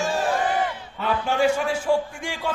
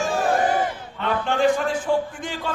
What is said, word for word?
আপনাদের সাথে শক্তি দিয়ে